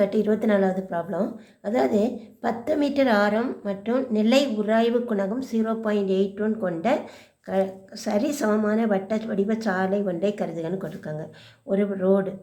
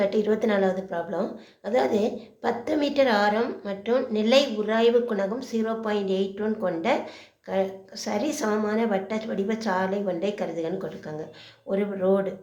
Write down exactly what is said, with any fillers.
இருபத்தி நாலாவது ப்ராப்ளம். அதாவது பத்து மீட்டர் ஆரம் மற்றும் நிலை உராய்வு குணகம் ஜீரோ பாயிண்ட் எயிட் ஒன் கொண்ட க சரி சமமான வட்ட வடிவ சாலை ஒன்றை கருதுகன்னு கொடுக்காங்க. ஒரு ரோடு